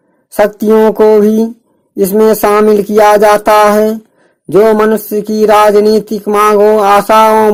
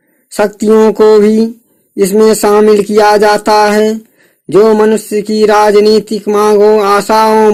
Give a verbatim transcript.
शक्तियों को भी इसमें शामिल किया जाता है जो मनुष्य की राजनीतिक मांगों, आशाओं